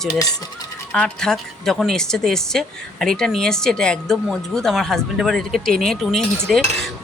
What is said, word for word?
চলে এসছে। আর থাক, যখন এসছে তো এসছে। আর এটা নিয়ে এসছে, এটা একদম মজবুত। আমার হাজব্যান্ড আবার এটাকে টেনে টুনে হিঁচড়ে